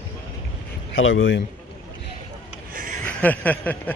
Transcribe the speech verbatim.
Hello, William.